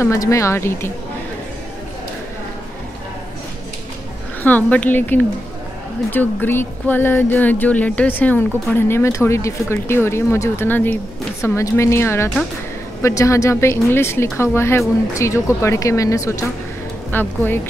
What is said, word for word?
समझ में आ रही थी। हाँ बट लेकिन जो ग्रीक वाला जो, जो लेटर्स हैं उनको पढ़ने में थोड़ी डिफ़िकल्टी हो रही है, मुझे उतना समझ में नहीं आ रहा था। पर जहाँ जहाँ पे इंग्लिश लिखा हुआ है उन चीज़ों को पढ़ के मैंने सोचा आपको एक